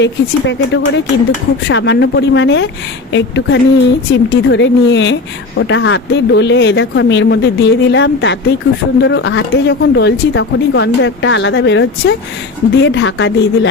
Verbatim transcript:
রেখেছি প্যাকেটও করে, কিন্তু খুব সামান্য পরিমাণে একটুখানি চিমটি ধরে নিয়ে ওটা হাতে ডলে দেখো আমি এর মধ্যে দিয়ে দিলাম। তাতেই খুব সুন্দর, হাতে যখন ডলছি তখনই গন্ধ একটা আলাদা বেরোচ্ছে, দিয়ে ঢাকা দিয়ে দিলাম।